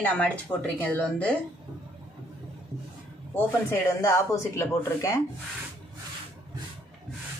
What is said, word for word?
நான் மடிச்சு போட்டிருக்கேன். இதில் வந்து ஓப்பன் சைடு வந்து ஆப்போசிட்டில் போட்டிருக்கேன்.